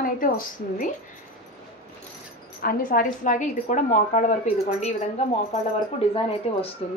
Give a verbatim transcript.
అయితే వస్తుంది. అన్ని సారీస్ లాగే ఇది కూడా మోకాళ్ళ వరకు ఇదిగోండి ఈ విధంగా మోకాళ్ళ వరకు డిజైన్ అయితే వస్తుంది.